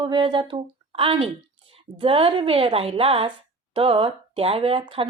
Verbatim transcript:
वेळ जातो आणि जर वेळ राहिलास तर त्या वेळात खाणं